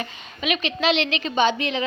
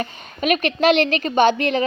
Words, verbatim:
मतलब कितना लेने के बाद भी ये लग